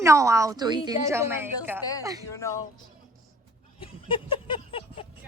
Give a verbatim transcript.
know how to eat in Jamaica. You know.